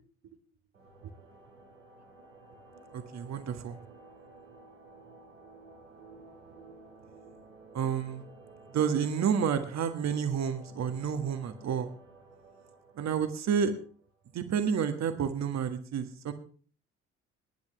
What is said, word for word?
Okay, wonderful. Um, does a nomad have many homes or no home at all? And I would say, depending on the type of nomad it is, some